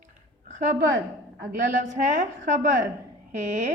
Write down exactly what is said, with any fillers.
खबर, अगला लफ्ज़ है खबर। हे